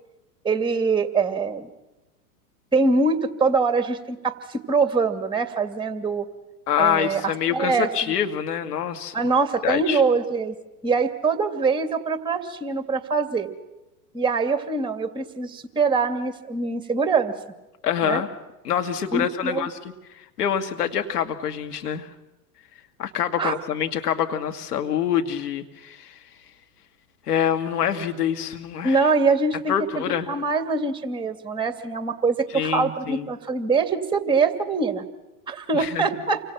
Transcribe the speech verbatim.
ele é, tem muito, toda hora a gente tem que estar se provando, né? Fazendo... Ah, é, isso é meio peças. cansativo, né? Nossa. Ah, nossa, até enjoo às vezes. E aí toda vez eu procrastino para fazer. E aí eu falei, não, eu preciso superar a minha, minha insegurança. Aham. Né? Nossa, insegurança é um negócio que... Meu, a ansiedade acaba com a gente, né? Acaba com a nossa mente, acaba com a nossa saúde. É, não é vida isso, não é? Não, e a gente é tem tortura. que acreditar mais na gente mesmo, né? Assim, é uma coisa que sim, eu falo para mim, eu falei, deixa de ser besta, menina.